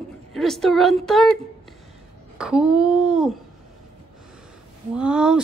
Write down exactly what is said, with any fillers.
restaurantan. Cool. Wow,